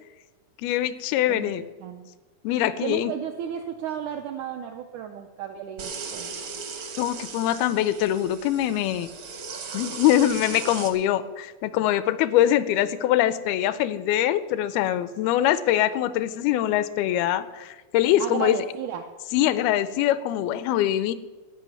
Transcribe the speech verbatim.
Qué chévere. Mexicanos. Mira Yo nunca, que, yo sí había escuchado hablar de Amado Nervo, pero nunca había leído su poema. oh, qué poema tan bello, te lo juro que me, me, me, me conmovió, me conmovió porque pude sentir así como la despedida feliz de él, pero o sea, no una despedida como triste, sino una despedida feliz, como dice, Agradecida. sí, agradecido, como bueno, viví